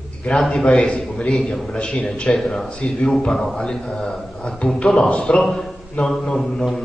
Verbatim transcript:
grandi paesi come l'India, come la Cina, eccetera, si sviluppano al, uh, al punto nostro, non, non, non